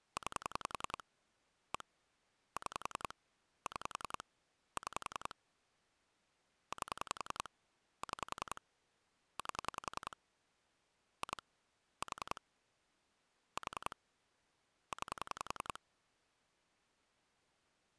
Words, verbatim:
(no speech)